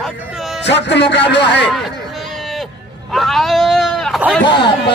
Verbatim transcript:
सख्त मुकाबला है।